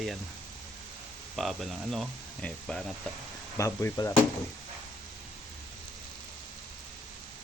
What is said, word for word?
Ayan. Paaba ng ano. Eh, parang baboy pala ito.